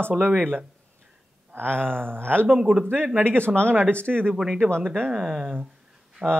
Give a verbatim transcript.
சொல்லவே இல்லை. ஆல்பம் கொடுத்துட்டு நடிக்க சொன்னாங்க, நடிச்சுட்டு இது பண்ணிவிட்டு வந்துட்டேன்.